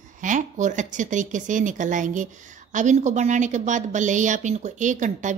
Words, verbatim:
हैं और अच्छे तरीके से निकल आएंगे। अब इनको बनाने के बाद भले ही आप इनको एक घंटा